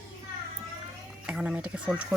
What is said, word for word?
এখন আমি এটাকে ফোল্ড